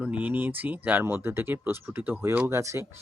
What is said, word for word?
নিয়ে নিয়েছি, যার মধ্যে থেকে প্রস্ফুটিত হয়েও গেছে।